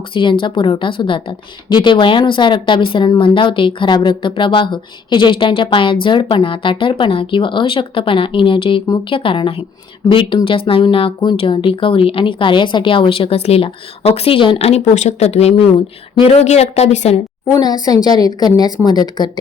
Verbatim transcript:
ऑक्सिजनचा पुरवठा सुधारतात. जिथे वयानुसार रक्ताभिसरण मंदावते, खराब रक्तप्रवाह हे ज्येष्ठांच्या पायात जडपणा, ताठरपणा किंवा अशक्तपणा येण्याचे एक मुख्य कारण आहे. बीट तुमच्या स्नायूंना आकुंचन, रिकव्हरी आणि कार्यासाठी आवश्यक असलेला ऑक्सिजन आणि पोषक तत्वे मिळवून निरोगी रक्ताभिसरण पुन्हा संचारित करण्यास मदत करते.